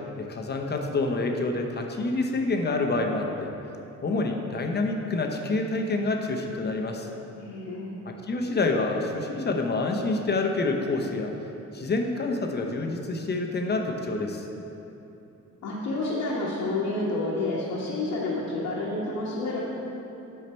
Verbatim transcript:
火山活動の影響で立ち入り制限がある場合もあって、主にダイナミックな地形体験が中心となります。秋吉台は初心者でも安心して歩けるコースや自然観察が充実している点が特徴です。秋吉台の鍾乳洞で初心者でも気軽に楽しめる